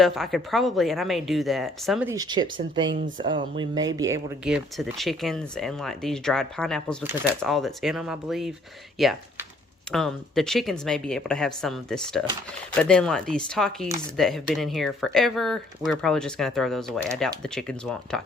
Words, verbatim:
stuff I could probably, and I may do that, some of these chips and things um, we may be able to give to the chickens, and like these dried pineapples, because that's all that's in them, I believe. Yeah. Um, the chickens may be able to have some of this stuff. But then like these Takis that have been in here forever, we're probably just going to throw those away. I doubt the chickens want Takis.